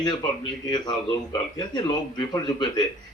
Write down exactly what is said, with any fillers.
पर मिलकर ये सारा जुल्म कर दिया थे, लोग विफल चुके थे।